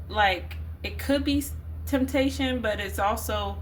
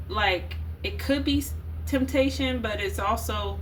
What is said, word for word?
like, it could be temptation, but it's also